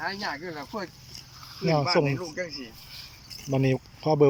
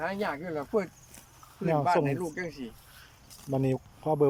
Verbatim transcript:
หายากอยู่แล้วเพื่อนเพื่อนบ้านในลูกจังสิบันนี้พอเบอร์